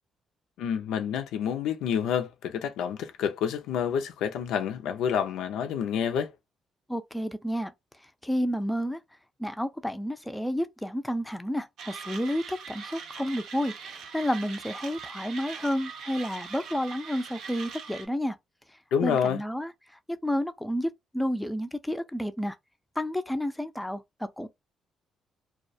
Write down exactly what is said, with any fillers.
Ừm, mình á, thì muốn biết nhiều hơn về cái tác động tích cực của giấc mơ với sức khỏe tâm thần á. Bạn vui lòng mà nói cho mình nghe với. Ok, được nha. Khi mà mơ á, não của bạn nó sẽ giúp giảm căng thẳng nè và xử lý các cảm xúc không được vui. Nên là mình sẽ thấy thoải mái hơn hay là bớt lo lắng hơn sau khi thức dậy đó nha. Đúng Bên cạnh rồi, đó á, giấc mơ nó cũng giúp lưu giữ những cái ký ức đẹp nè, tăng cái khả năng sáng tạo và cũng